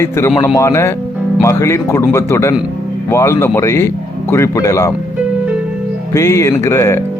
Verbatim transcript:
திருமணமான மகளின் குடும்பத்துடன் வாழ்ந்த முறையை குறிப்பிடலாம். பேய் என்கிற